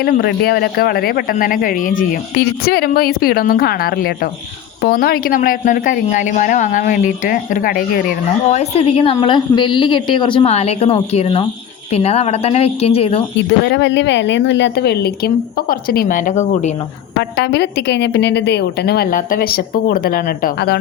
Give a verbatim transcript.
Ready ആവലൊക്കെ വളരെ പെട്ടെന്ന് തന്നെ കഴിയുകയും ചെയ്യും. തിരിച്ചു വരുമ്പോൾ ഈ സ്പീഡൊന്നും കാണാറില്ല കേട്ടോ. പോകുന്ന വഴിക്ക് നമ്മൾ ഏട്ടനൊരു കരിങ്ങാലിമാല വാങ്ങാൻ വേണ്ടിയിട്ട് ഒരു കടയിൽ കയറിയിരുന്നു. പോയ സ്ഥിതിക്ക് നമ്മൾ വെള്ളി കെട്ടിയ കുറച്ച് മാലയൊക്കെ നോക്കിയിരുന്നു. പിന്നെ അത് അവിടെ തന്നെ വെക്കുകയും ചെയ്തു. ഇതുവരെ വലിയ വിലയൊന്നും ഇല്ലാത്ത വെള്ളിക്കും ഇപ്പോൾ കുറച്ച് ഡിമാൻഡൊക്കെ കൂടിയിരുന്നു. പട്ടാമ്പിയിൽ എത്തിക്കഴിഞ്ഞാൽ പിന്നെ എൻ്റെ ദേവൂട്ടന് വല്ലാത്ത വിശപ്പ് കൂടുതലാണ് കേട്ടോ. അതുകൊണ്ട്